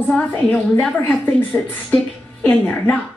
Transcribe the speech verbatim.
off and you'll never have things that stick in there. Now,